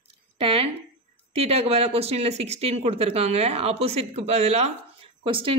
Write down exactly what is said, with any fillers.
tan தீட்டாக்கு பதிலாக கொஸ்டினில் sixteen கொடுத்துருக்காங்க. ஆப்போசிட்க்கு பதிலாக கொஸ்டின்